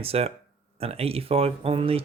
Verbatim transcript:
Set and eighty-five on the